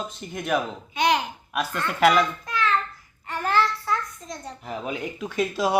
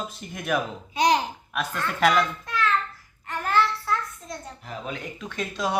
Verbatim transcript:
শিখে যাব। হ্যাঁ, আস্তে আস্তে খেলা আমরা সব শিখে যাব। হ্যাঁ, বলে একটু খেলতে হবে।